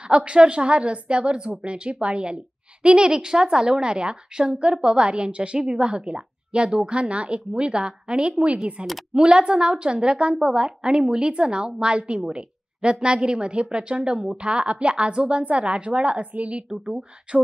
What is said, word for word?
अक्षरशः रस्त्यावर झोपण्याची पाळी आली. तिने रिक्षा चालवणाऱ्या शंकर पवार यांच्याशी विवाह केला. या दोघांना एक मुलगा आणि एक मुलगी झाली. मुलाचं नाव चंद्रकांत पवार आणि मुलीचं नाव मालती मोरे. रत्नागिरीमध्ये प्रचंड मोठा आपल्या आजोबांचा राजवाडा असलेली टुटू